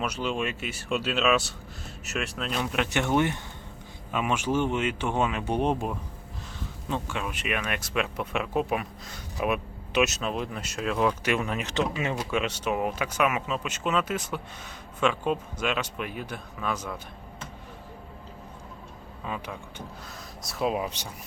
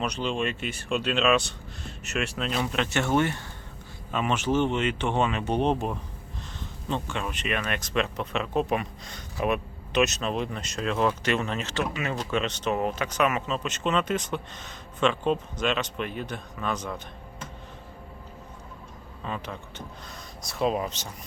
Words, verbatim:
Можливо, якийсь один раз щось на ньому притягли, а можливо і того не було, бо, ну, коротше, я не експерт по фаркопам, але точно видно, що його активно ніхто не використовував. Так само кнопочку натисли, фаркоп зараз поїде назад. Отак от. Сховався.